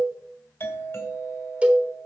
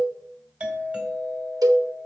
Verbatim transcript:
(no speech)